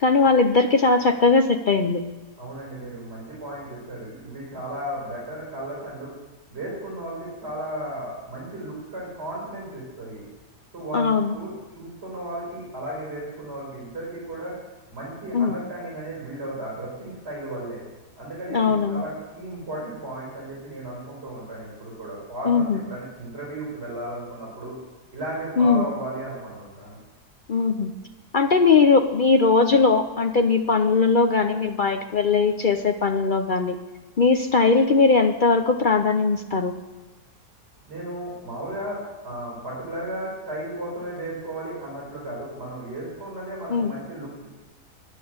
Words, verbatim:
కానీ వాళ్ళిద్దరికి చాలా చక్కగా సెట్ అయింది. అవునండి. మీరు మంచి పాయింట్ చెప్పారు. ఇవి చాలా బెటర్ కలర్స్ అండ్ వేసుకున్న వాళ్ళకి చాలా మంచి లుక్ అండ్ కాన్ఫిడెన్స్ ఇస్తాయి. సో వాళ్ళు అవును. చూ చూస్తున్న వాళ్ళకి అలాగే వేసుకున్న వాళ్ళకి ఇద్దరికి కూడా మంచి హ్మ్. అండర్స్టాండింగ్ అనేది బిల్డ్ అవుతుంది ఆ డ్రెస్సింగ్ స్టైల్ వల్లే. అందుకని ఇది అవునవును. చాలా కీ ఇంపార్టెంట్ పాయింట్ అని చెప్పి నేను అనుకుంటూ ఉంటాను ఎప్పుడు కూడా. ఫార్మల్స్ హుహు. ఎప్పుడైనా ఇంటర్వ్యూకి వెళ్ళాలనుకున్నప్పుడు ఇలాంటివి ఫాలో హ్మ్. అవ్వాలి అనుకుంటుంటాను. హుహు. అంటే మీరు మీ రోజులో అంటే మీ పనులలో గాని, మీరు బయటకి వెళ్లి చేసే పనుల్లో గాని, మీ స్టైల్‌కి మీరు ఎంత వరకు ప్రాధాన్యం ఇస్తారు? నేను మామూలుగా ఆహ్, పర్టిక్యులర్‌గా స్టైల్ కోసమే వేసుకోవాలి అన్నట్లు కాదు. మనం వేసుకున్నదే మనకు హ్మ్. మంచి లుక్